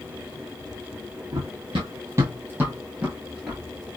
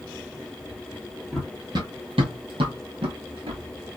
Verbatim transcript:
(no speech)